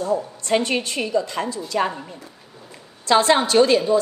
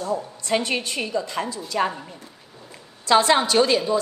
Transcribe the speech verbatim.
时候，陈菊去一个坛主家里面，早上九点多